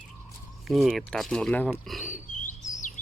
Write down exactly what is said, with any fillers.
นี่ตัดหมดแล้วครับ